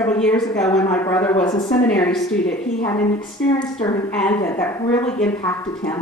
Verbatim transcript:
Several years ago, when my brother was a seminary student, he had an experience during Advent that really impacted him.